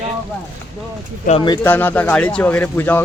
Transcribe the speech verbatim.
तर मित्रांनो आता गाडीची वगैरे पूजा